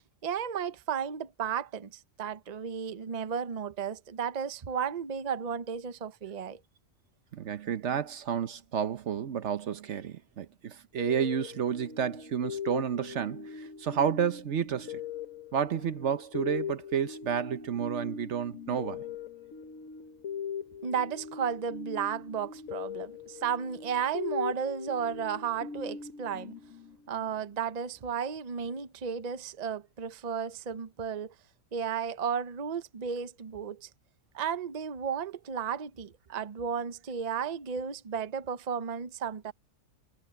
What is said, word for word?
A I might find the patterns that we never noticed. That is one big advantages of A I. Like actually, that sounds powerful, but also scary. Like if A I use logic that humans don't understand, so how does we trust it? What if it works today but fails badly tomorrow and we don't know why? That is called the black box problem. Some A I models are uh, hard to explain. Uh, that is why many traders uh, prefer simple A I or rules based bots. And they want clarity. Advanced A I gives better performance sometimes.